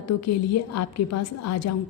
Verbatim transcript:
बातों के लिए आपके पास आ जाऊं।